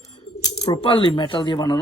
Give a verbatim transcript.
Properly metal দিয়ে বানানো।